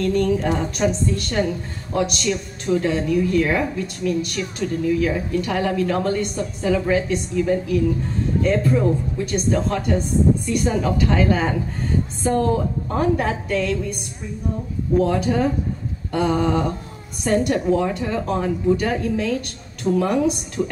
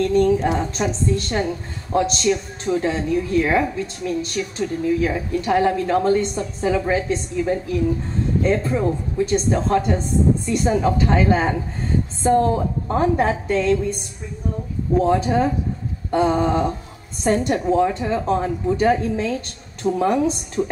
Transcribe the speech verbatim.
meaning uh, transition or shift to the new year, which means shift to the new year. In Thailand, we normally celebrate this event in April, which is the hottest season of Thailand. So on that day, we sprinkle water, uh, scented water on Buddha image to monks, to